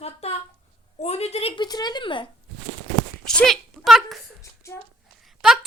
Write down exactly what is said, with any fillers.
Hatta oyunu direkt bitirelim mi? Şey Aa, bak. Bak